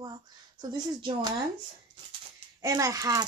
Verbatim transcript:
Wow. So this is Joann's. And I had